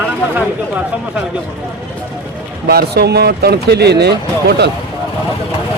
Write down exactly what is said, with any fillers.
બારસો માં ત્રણ થેલી ને બોટલ